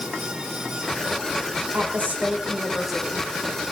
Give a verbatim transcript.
at the State University.